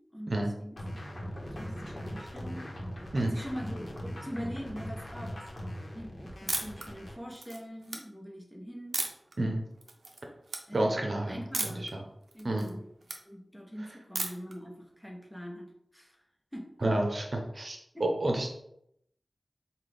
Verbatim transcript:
Und Mhm. deswegen ich musste schon umstellen. Hat sich Mhm. schon mal ge zu überlegen, ne, was ah, was wie was kann ich mir denn vorstellen? Wo will ich denn hin? Mhm. Ganz Ja, genau, ja, denkt man finde ich auch. Mhm. irgendwie, um dorthin zu kommen, wenn man einfach keinen Plan hat. Ja. U und ich